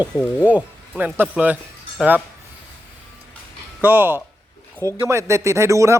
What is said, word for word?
โอ้โหแน่นตึบเลยนะครับก็คงจะไม่ได้ติดให้ดูนะครับ